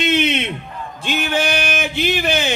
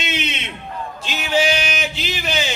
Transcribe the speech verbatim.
जीवे जीवे